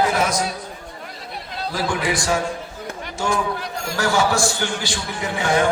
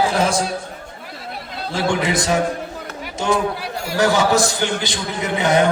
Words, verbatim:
लगभग डेढ़ साल, तो मैं वापस फिल्म की शूटिंग करने आया हूँ।